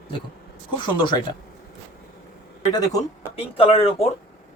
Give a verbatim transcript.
দেখুন খুব সুন্দর শাড়িটা। এটা দেখুন পিঙ্ক কালারের ওপর